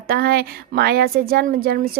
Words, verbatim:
है। माया से जन्म जन्म से